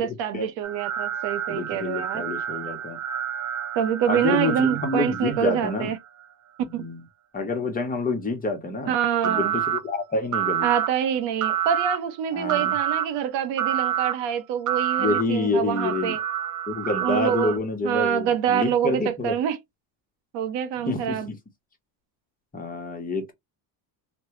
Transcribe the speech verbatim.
Establish हो गया था, सही सही कह रहे हो यार। एस्टैब्लिश हो गया था। कभी कभी ना एकदम पॉइंट्स निकल जाते हैं। अगर वो जंग हम लोग जीत जाते ना हाँ, तो बिल्कुल शुरू आता ही नहीं कभी आता ही नहीं। पर यार उसमें भी वही था ना कि घर का भेदी लंका ढाए, तो वही वाली सीन था वहां पे। गद्दार लोगों, लोगों ने जो हाँ, गद्दार लोगों के चक्कर में हो गया काम खराब। हाँ ये तो